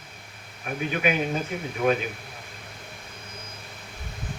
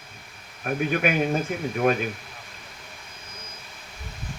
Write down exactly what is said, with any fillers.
હવે બીજું કંઈ નથી ને જોવા જેવું.